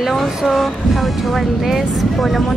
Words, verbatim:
Alonso, Caucho Valdés, Polo